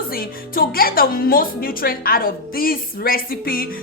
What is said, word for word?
to get the most nutrient out of this recipe,